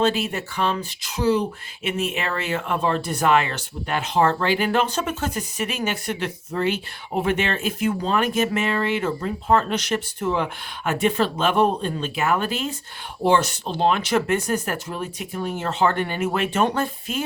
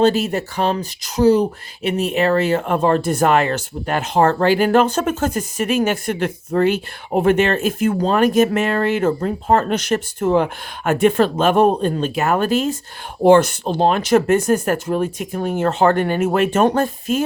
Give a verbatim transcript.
that comes true in the area of our desires with that heart, right? And also because it's sitting next to the three over there, if you want to get married or bring partnerships to a, a different level in legalities or s- launch a business that's really tickling your heart in any way, don't let fear